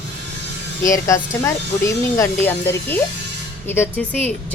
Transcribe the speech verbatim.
Dear customer, good evening అండి అందరికీ. ఇది వచ్చేసి